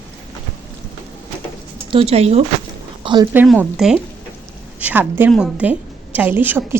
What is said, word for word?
তো যাই হোক, অল্পের মধ্যে, সাধ্যের মধ্যে চাইলেই সব কিছু